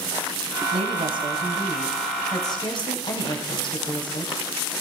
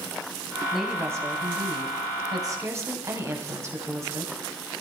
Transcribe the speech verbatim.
Lady Russell, indeed, had scarcely any influence with Elizabeth,